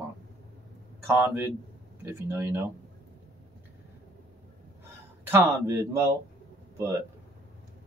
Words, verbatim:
Convid, if you know, you know. Convid Mo, but